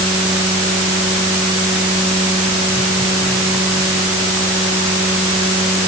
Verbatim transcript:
(no speech)